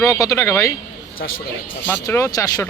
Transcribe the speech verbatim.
কত টাকা ভাই? চারশো টাকা। মাত্র চারশো টাকা।